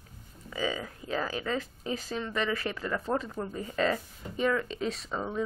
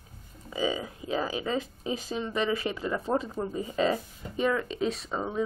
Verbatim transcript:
Uh, yeah, it is, is in better shape than I thought it would be. Uh, here is a little